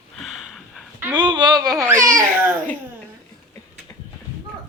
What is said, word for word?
Move over, honey.